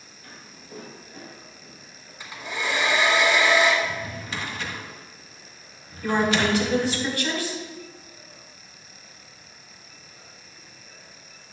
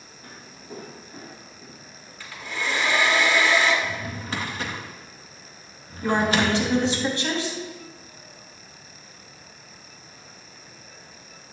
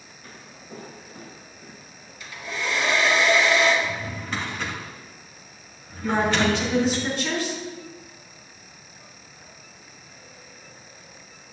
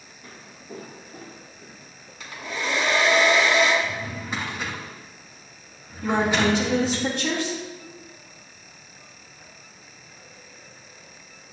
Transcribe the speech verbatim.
You are acquainted with the Scriptures?